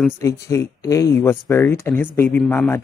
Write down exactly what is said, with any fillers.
aka U S Spirit, and his baby mama